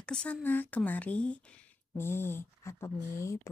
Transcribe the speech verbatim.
kesana kemari nih atau nih